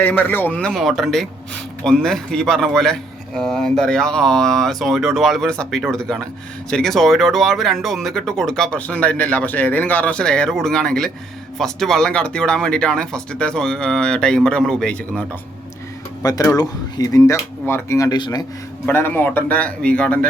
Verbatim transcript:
ടൈമറിൽ ഒന്ന് മോട്ടറിൻ്റെയും ഒന്ന് ഈ പറഞ്ഞ പോലെ എന്താ പറയുക സോയിഡ് ഔട്ട് വാൾവിന് സെപ്പറേറ്റ് കൊടുത്തിട്ടാണ്. ശരിക്കും സോയിഡ് ഔട്ട് വാൾവ് രണ്ടും ഒന്നിക്കിട്ട് കൊടുക്കാൻ പ്രശ്നം ഉണ്ടായിട്ടില്ല. പക്ഷേ ഏതെങ്കിലും കാരണവശാൽ എയർ കൊടുക്കുകയാണെങ്കിൽ ഫസ്റ്റ് വെള്ളം കടത്തി വിടാൻ വേണ്ടിയിട്ടാണ് ഫസ്റ്റത്തെ ടൈമർ നമ്മൾ ഉപയോഗിച്ചിരിക്കുന്നത് കേട്ടോ. അപ്പോൾ ഇത്രയേ ഉള്ളൂ ഇതിൻ്റെ വർക്കിംഗ് കണ്ടീഷന്. ഇവിടെ മോട്ടറിൻ്റെ വി ഗാർഡിൻ്റെ